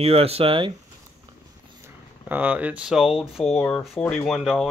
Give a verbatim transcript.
U S A. Uh, it sold for forty-one dollars.